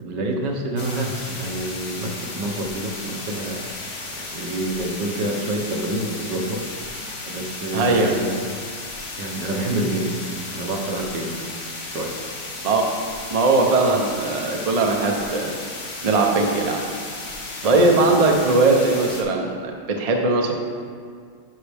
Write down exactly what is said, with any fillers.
لقيت نفسي إن أنا يعني بمسك منظر كده بمثلها يكون فيها شوية تمارين بتظبط بس ايوه يعني أنا بحب الميوزك أنا بعرف ألعب بيانو شوية. اه ما هو فعلا آه، كلنا بنحب نلعب بنج يعني. طيب عندك هوايات ايه مثلا بتحب مثلا